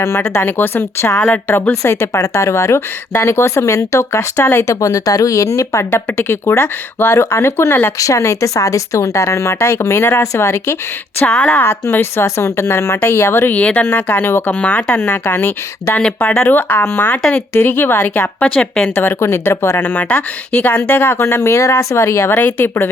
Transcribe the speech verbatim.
అన్నమాట. దానికోసం చాలా ట్రబుల్స్ అయితే పడతారు వారు, దానికోసం ఎంతో కష్టాలు అయితే పొందుతారు. ఎన్ని పడ్డప్పటికీ కూడా వారు అనుకున్న లక్ష్యాన్ని అయితే సాధిస్తూ ఉంటారనమాట. ఇక మీనరాశి వారికి చాలా ఆత్మవిశ్వాసం ఉంటుందన్నమాట. ఎవరు ఏదన్నా కానీ ఒక మాట అన్నా కానీ దాన్ని పడరు, ఆ మాటని తిరిగి వారికి అప్పచెప్పేంత వరకు నిద్రపోరనమాట. ఇక అంతేకాకుండా మీనరాశి వారు ఎవరైతే ఇప్పుడు